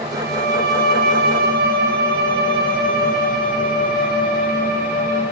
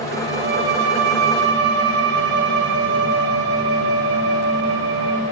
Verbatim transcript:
(no speech)